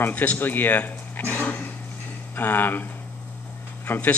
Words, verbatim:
from fiscal year um, from fiscal